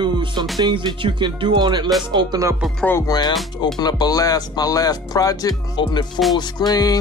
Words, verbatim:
Some things that you can do on it. Let's open up a program. Open up a last my last project. Open it full screen.